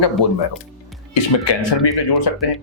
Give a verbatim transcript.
Bone marrow, इसमें cancer भी जोड़ सकते हैं।